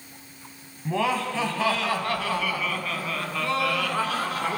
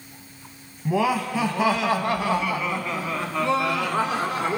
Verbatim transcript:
Moi